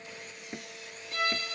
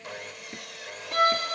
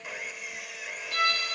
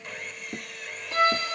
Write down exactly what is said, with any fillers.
(no speech)